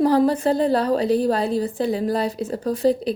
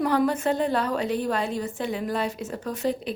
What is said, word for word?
Muhammad sallallahu alaihi wa alihi wasallam life is a perfect